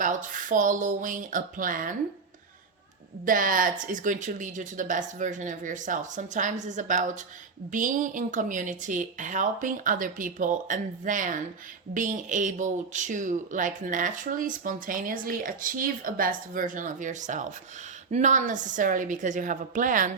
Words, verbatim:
about following a plan that is going to lead you to the best version of yourself. Sometimes it's about being in community, helping other people, and then being able to like naturally, spontaneously achieve a best version of yourself. Not necessarily because you have a plan,